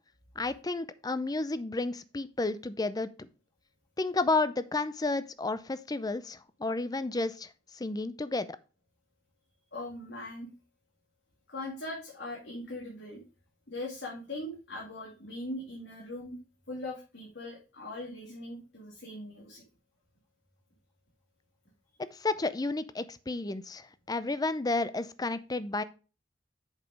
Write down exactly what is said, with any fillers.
I think uh, music brings people together too. Think about the concerts or festivals or even just singing together. Oh man, concerts are incredible. There's something about being in a room full of people all listening to the same music. It's such a unique experience. Everyone there is connected by